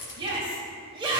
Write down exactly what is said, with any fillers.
Yes! Yes!